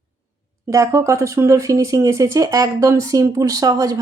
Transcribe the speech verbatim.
দেখো কত সুন্দর ফিনিশিং এসেছে, একদম সিম্পল সহজ